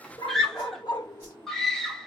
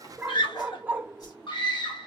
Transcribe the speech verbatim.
(no speech)